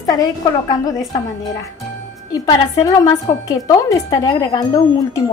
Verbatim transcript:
estaré colocando de esta manera. Y para hacerlo más coqueto le estaré agregando un último